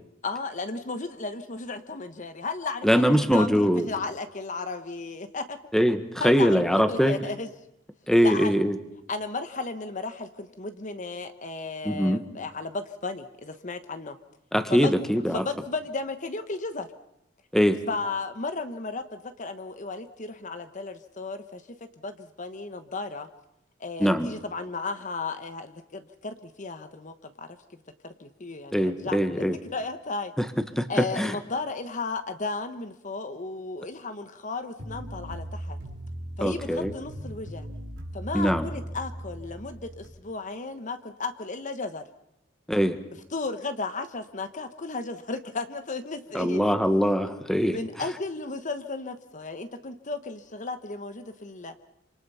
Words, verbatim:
آه، لأنه مش موجود لأنه مش موجود عند توم and جيري، هلّأ عم لأنه يحطّوا مش دور مثل موجود. على الأكل العربي. إيه، هلّأ تخيّلي عرفتِ؟ بيحطّوا إيه؟ إيش؟ إيه، لأ، أنا إيه، إيه. أنا مرحلة من المراحل كنت مدمنة آآ اهم. على Bugs Bunny إذا سمعت عنّه. أكيد، فBugs أكيد فBugs عارفة. Bunny دايمًا كان ياكل جزر. إيه. فمرّة من المرّات باتذكّر أنا ووالدتي رُحنا على الدولار ستور فشِفت Bugs Bunny نضارة آآ بتيجي نعم. طبعًا معاها آآ ذك ذكّرتني فيها هذا الموقف، ما باعرفش كيف ذكّرتني فيه يعني إيه، رجّعتني إيه، إيه. للذكريات هاي. آآ نضارة إلها أدان من فوق وإلها منخار وأسنان طالعة لتحت، فهي بتغطي أوكي. نُص الوجه، فما كنت نعم. آكل لمدة أسبوعين ما كنت آكل إلا جزر. إيه. فطور، غدا، عشا، سناكات كلها جزر كانت بالنسبة إلي. الله، الله، إيه. من أجل المسلسل نفسه، يعني أنت كنت تاكل الشغلات اللي موجودة في ال